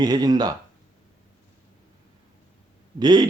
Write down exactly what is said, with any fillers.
해진다. 내일